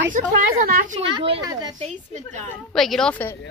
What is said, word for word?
I'm surprised I'm actually good at this. That basement done. Wait, get off it.